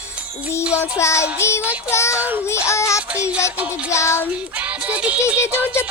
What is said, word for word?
We won't cry, we won't frown, we are happy right in the ground.